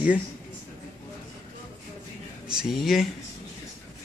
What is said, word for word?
Sigue. Sigue.